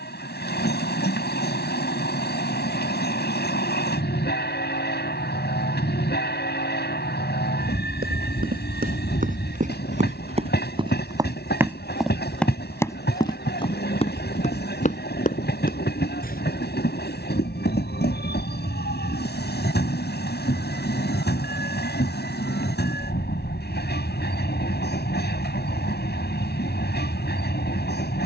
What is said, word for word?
(no speech)